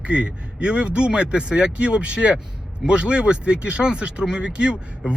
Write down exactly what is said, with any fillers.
І ви вдумайтеся, які взагалі можливості, які шанси штурмовиків